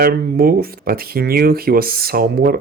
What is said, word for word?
moved, but he knew he was somewhere